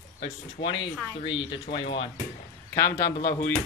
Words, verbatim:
It's twenty-three to twenty-one. Comment down below who you